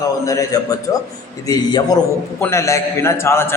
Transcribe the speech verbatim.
ఉందనే చెప్పొచ్చు. ఇది ఎవరు ఒప్పుకునే లేకపోయినా చాలా